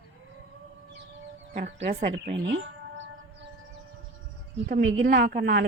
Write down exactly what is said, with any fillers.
కరెక్ట్గా సరిపోయినాయి. ఇంకా మిగిలిన ఒక నాలుగు